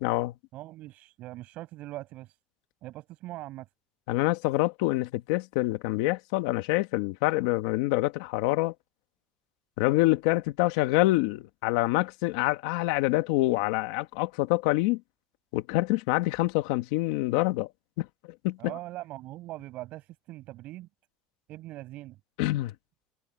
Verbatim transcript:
اه. هو مش يعني مش شرط دلوقتي بس، هيبقى استثمار عامة. انا انا استغربته ان في التيست اللي كان بيحصل، انا شايف الفرق ما بين درجات الحراره. الراجل الكارت بتاعه شغال على ماكس، اعلى اعداداته وعلى أق- اقصى طاقه ليه، والكارت مش معدي خمسة وخمسين درجه. اه لا، ما هو بيبقى ده سيستم تبريد ابن لذينه.